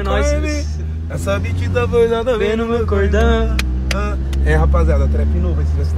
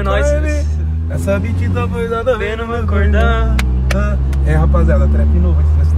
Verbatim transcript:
Nós. Essa medida doida, tá vendo meu cordão? É, rapaziada, trap novo.